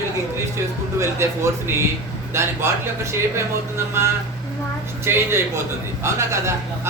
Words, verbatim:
Increase చేసుకుంటూ వెళ్తే force ని, దాని బాటిల్ యొక్క షేప్ ఏమవుతుందమ్మా, చేంజ్ అయిపోతుంది, అవునా కదా?